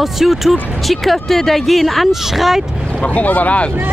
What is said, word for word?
Aus YouTube, Chica, der jeden anschreit. Maar kom maar uit.